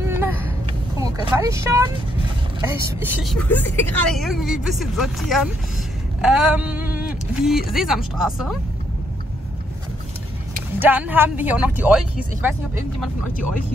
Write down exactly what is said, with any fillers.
Pumuckl hatte ich schon. Ich, ich, ich muss hier gerade irgendwie ein bisschen sortieren. Ähm, die Sesamstraße. Dann haben wir hier auch noch die Olchis. Ich weiß nicht, ob irgendjemand von euch die Olchis